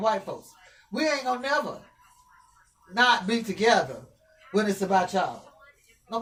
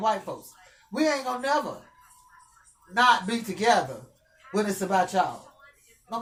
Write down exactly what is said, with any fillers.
white folks. We ain't gonna never not be together when it's about y'all.